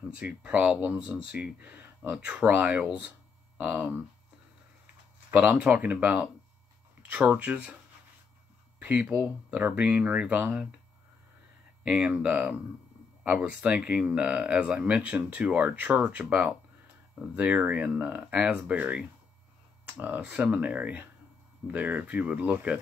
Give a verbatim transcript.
and see problems and see uh, trials. Um, but I'm talking about churches, people that are being revived. And um, I was thinking, uh, as I mentioned to our church about there in uh, Asbury uh, Seminary, there, if you would look at